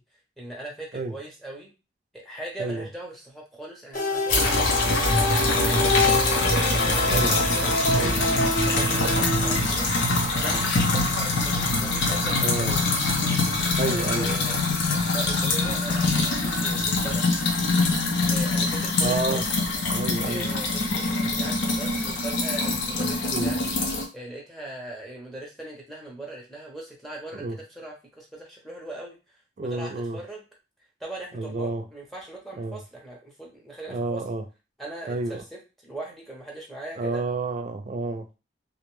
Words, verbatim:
إن أنا فاكر أيوه. كويس أوي حاجة ما لهاش أيوه. دعوة بالصحاب خالص، أنا أنا فاكر أيوه، أيوه. آه، أيوه، أيوه. آآ لقيتها مُدرسة تانية جات لها من برّه قالت لها: "بُصّي اطلعي برّه إمم. كده بسرعة في قوس قزح شكله حلو أوي." إمم، وطلعت إمم. تتفرّج، طبعًا إحنا طلاب الله! ما ينفعش نطلع من آه. الفصل، إحنا المفروض نخلّينا في آه، الفصل، آه. أنا أيوه. اتسرسبت لوحدي كان ما حدش معايا كده. آه، آه.